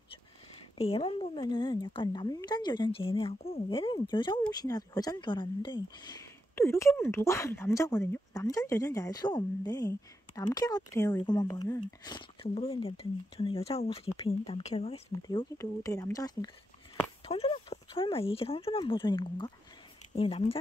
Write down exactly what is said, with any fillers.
근데 얘만 보면은 약간 남잔지 여잔지 애매하고 얘는 여자 옷이라서 여잔 줄 알았는데 또 이렇게 보면 누가 봐도 남자거든요? 남잔지 여잔지 알 수가 없는데 남캐 같도 돼요. 이거만 보면. 저 모르겠는데 아무튼 저는 여자 옷을 입힌 남캐로 하겠습니다. 여기도 되게 남자가 생겼어요. 성준한, 설마 이게 성준한 버전인 건가? 이 남자